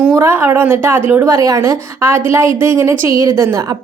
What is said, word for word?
നൂറ അവിടെ വന്നിട്ട് ആദിലോട് പറയാണ് ആദില ഇത് ഇങ്ങനെ ചെയ്യരുതെന്ന്.